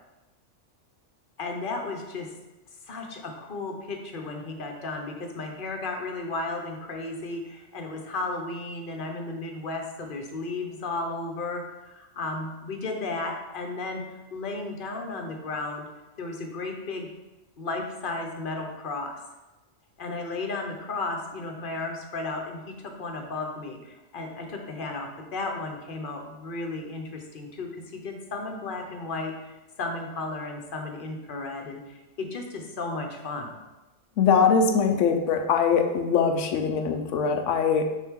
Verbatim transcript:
And that was just such a cool picture when he got done, because my hair got really wild and crazy, and it was Halloween, and I'm in the Midwest, so there's leaves all over. Um, we did that, and then laying down on the ground, there was a great big life-size metal cross. And I laid on the cross, you know, with my arms spread out, and he took one above me. And I took the hat off, but that one came out really interesting too, because he did some in black and white, some in color, and some in infrared, and it just is so much fun. That is my favorite. I love shooting in infrared. I